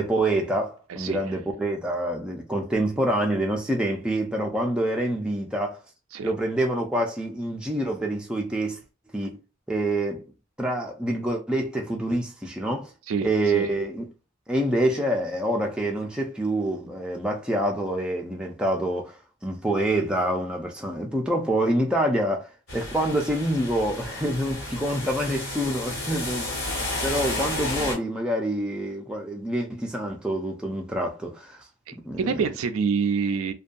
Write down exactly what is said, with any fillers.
poeta, eh, un sì. grande poeta del contemporaneo dei nostri tempi, però quando era in vita sì. lo prendevano quasi in giro per i suoi testi, eh, tra virgolette futuristici, no? Sì, e, sì. e invece ora che non c'è più, eh, Battiato è diventato un poeta, una persona. E purtroppo in Italia, eh, quando sei vivo non ti conta mai nessuno, però quando muori magari diventi santo tutto in un tratto. Che ne pensi di,